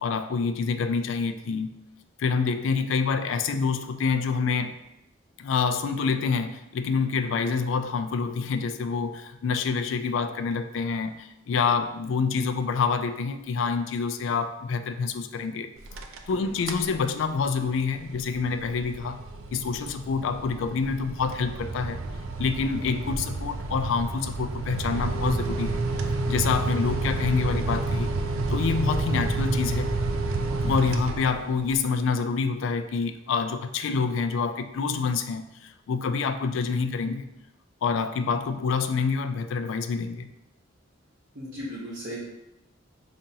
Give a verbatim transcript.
और आपको ये चीज़ें करनी चाहिए थी। फिर हम देखते हैं कि कई बार ऐसे दोस्त होते हैं जो हमें अ, सुन तो लेते हैं, लेकिन उनकी एडवाइसेज़ बहुत हार्मफुल होती हैं। जैसे वो नशे-वशे की बात करने लगते हैं या वो उन चीज़ों को बढ़ावा देते हैं कि हाँ, इन चीज़ों से आप बेहतर महसूस करेंगे। तो इन चीज़ों से बचना बहुत ज़रूरी है। जैसे कि मैंने पहले भी कहा कि सोशल सपोर्ट आपको रिकवरी में तो बहुत हेल्प करता है, लेकिन एक गुड सपोर्ट और हार्मफुल सपोर्ट को पहचानना बहुत ज़रूरी है। जैसा आपने लोग क्या कहेंगे वाली बात कही, तो ये बहुत ही नेचुरल चीज़ है। और यहाँ पे आपको ये समझना ज़रूरी होता है कि अ, जो अच्छे लोग हैं, जो आपके क्लोज़्ड वन्स हैं, वो कभी आपको जज नहीं करेंगे और आपकी बात को पूरा सुनेंगे और बेहतर एडवाइस भी देंगे। जी, बिल्कुल सही।